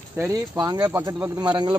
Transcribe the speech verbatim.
சரி வாங்க, பக்கத்து பக்கத்து மரங்களை